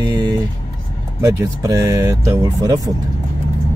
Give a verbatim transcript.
mergem spre Tăul Fără Fund.